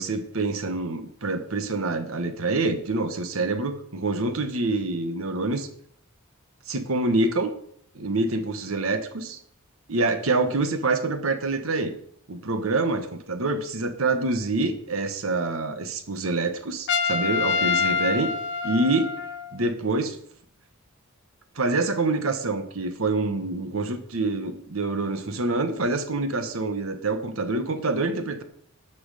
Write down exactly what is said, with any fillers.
você pensa para pressionar a letra E, de novo, seu cérebro, um conjunto de neurônios se comunicam, emitem impulsos elétricos, e é, que é o que você faz quando aperta a letra E. O programa de computador precisa traduzir essa, esses pulsos elétricos, saber ao que eles se referem, e depois fazer essa comunicação, que foi um, um conjunto de neurônios funcionando, fazer essa comunicação ir até o computador, e o computador interpretar